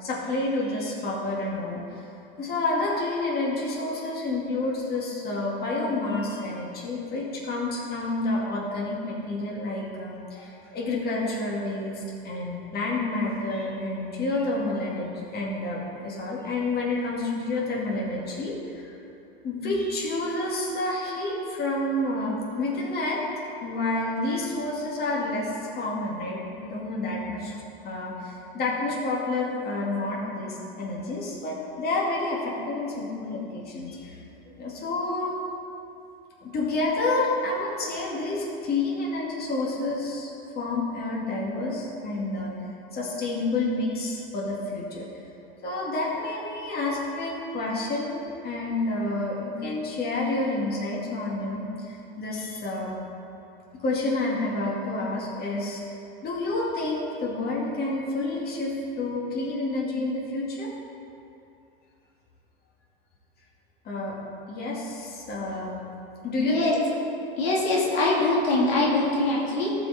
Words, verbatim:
supply to this power and all. So other clean energy sources includes this uh, biomass energy, which comes from the organic material like uh, agricultural waste and plant matter and geothermal energy and uh, is all. And when it comes to geothermal energy, which uses the heat from uh, within the earth, while these sources are less common, right? I don't know that much, uh, that much popular, uh, not these energies, but they are very effective in some locations. So, together, I would say these clean energy sources form a diverse and uh, sustainable mix for the future. So, that made me ask you a question, and uh, you can share your insights on you know, this uh, question I'm about to ask is, do you think the world can fully shift to clean energy in the future? Uh, yes. Uh, do you Yes, think? yes, yes, I do think, I do think actually